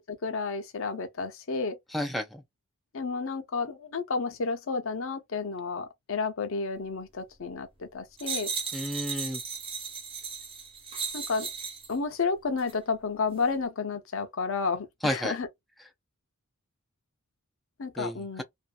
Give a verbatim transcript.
つぐらい調べたしはいはいはい。でもなんかなんか面白そうだなっていうのは選ぶ理由にも一つになってたしうーん。なんか、面白くないと多分頑張れなくなっちゃうから。はいはい。なんか、うええ、はん。